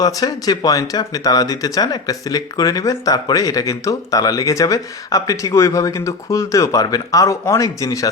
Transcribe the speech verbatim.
আছে যে পয়েন্টে আপনি তালা দিতে চান একটা সিলেক্ট করে নেবেন, তারপরে এটা কিন্তু তালা লেগে যাবে। আপনি ঠিক ওইভাবে কিন্তু খুলতেও পারবেন। আরও অনেক জিনিস আছে।